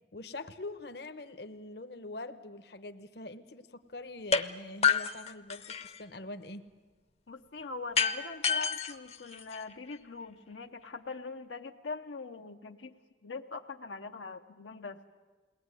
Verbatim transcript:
وشكله هنعمل اللون الورد والحاجات دي، فانتي بتفكري ان هي تعمل برضه فستان الوان ايه؟ بصي هو غالبا كده ممكن يكون بيبي بلو، عشان هي كانت حابة اللون ده جدا، وكان في دريس اصلا كان عجبها اللون ده.